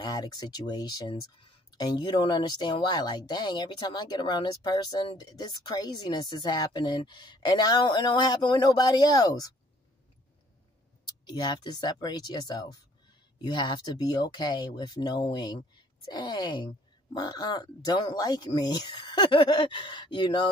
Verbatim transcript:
attic situations, and you don't understand why. Like, dang, every time I get around this person, this craziness is happening, and I don't, it don't happen with nobody else. You have to separate yourself. You have to be okay with knowing, dang, my aunt don't like me. You know,